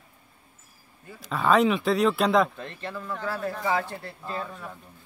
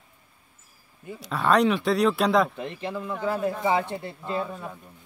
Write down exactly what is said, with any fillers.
Ay, no te digo que anda. No te digo que anda unos grandes caches de hierro.